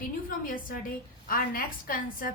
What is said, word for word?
Continue from yesterday, our next concept